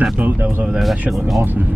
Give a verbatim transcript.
That boat that was over there, that should look awesome.